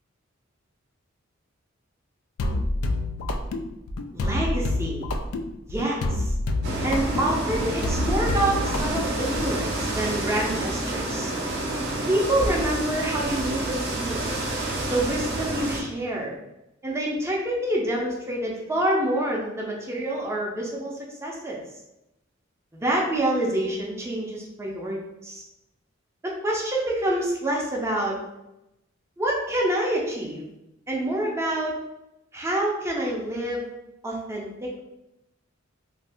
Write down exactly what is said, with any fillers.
Legacy. Yes. And often it's more about subtle influence than grand gestures. People remember how you move with people, the wisdom you share, and the integrity you demonstrated far more than the material or visible successes. That realization changes priorities. The question becomes less about what can I achieve and more about how can I live authentically.